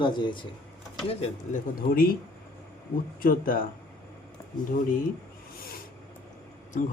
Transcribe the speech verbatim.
চেয়েছে, ঠিক আছে। লেখো ধরি উচ্চতা, ধরি